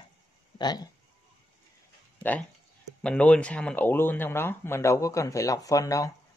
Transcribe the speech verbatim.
Đấy. Đấy. Mình nuôi làm sao mình ủ luôn trong đó. Mình đâu có cần phải lọc phân đâu.